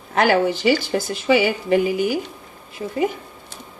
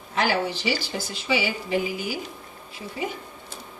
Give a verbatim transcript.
على وجهك بس شوية تبلليه. شوفي